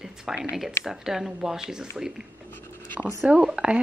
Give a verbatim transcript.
It's fine. I get stuff done while she's asleep. Also, I